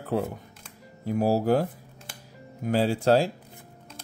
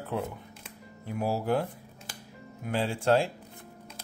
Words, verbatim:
Emolga, Meditite,